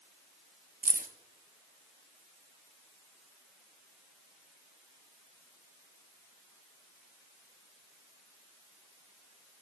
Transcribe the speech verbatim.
(no speech)